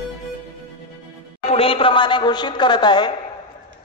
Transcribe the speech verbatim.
पुढील प्रमाणे घोषित करत आहे.